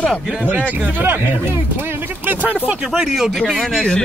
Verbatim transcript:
Get it back. Give it up. We ain't playing, nigga. Man, turn the fucking radio, nigga.